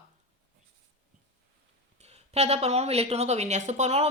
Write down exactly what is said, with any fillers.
फिर आता परमाणु में इलेक्ट्रॉनों का विन्यास। तो परमाणु